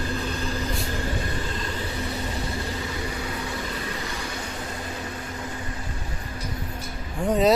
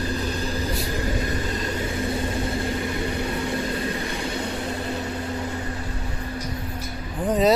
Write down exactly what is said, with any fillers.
Oh, yeah.